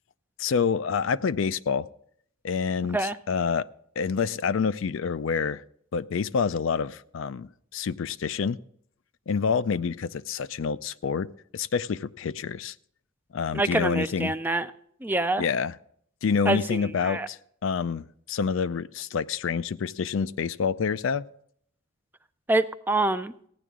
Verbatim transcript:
So uh, I play baseball, and Okay. uh, unless I don't know if you are aware, but baseball has a lot of um, superstition involved. Maybe because it's such an old sport, especially for pitchers. Um, I do you can know anything? understand that. Yeah. Yeah. Do you know I've anything seen that. about um, some of the like strange superstitions baseball players have? It um